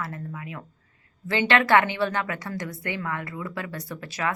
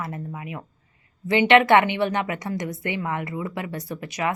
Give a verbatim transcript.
આનંદ માણ્યો। વિન્ટર કાર્નિવલના પ્રથમ દિવસે માલ રોડ પર બસો પચાસ